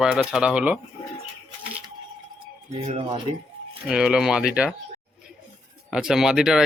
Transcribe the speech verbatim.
পায়রাটা ছাড়া হলো। এই হলো মাদি, এই হলো মাদিটা। আচ্ছা মাদিটা